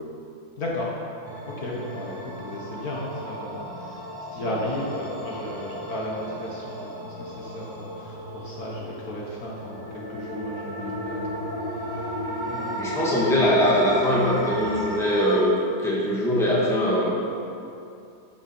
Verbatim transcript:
D'accord. OK, bon, bah, écoute, heu, c'est bien, hein, ça si tu arrives, heu, moi je j'ai pas la motivation, je pense nécessaire pour pour ça, je vais crever de faim pendant quelques jours et je vais me mettre, Je pense en vrai, la, la, la faim, elle va peut-être durer euh, quelques jours et après, euh,